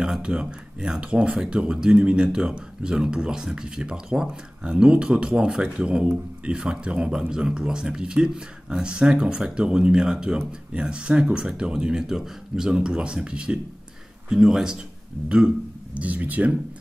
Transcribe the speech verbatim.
et un trois en facteur au dénominateur, nous allons pouvoir simplifier par trois. Un autre trois en facteur en haut et facteur en bas, nous allons pouvoir simplifier. Un cinq en facteur au numérateur et un cinq au facteur au dénominateur, nous allons pouvoir simplifier. Il nous reste deux dix-huitièmes.